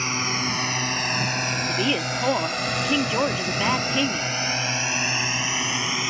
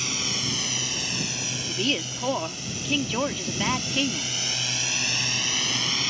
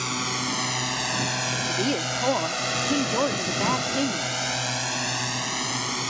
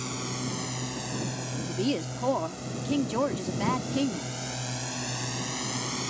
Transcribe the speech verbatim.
To be his paw, King George is a bad king.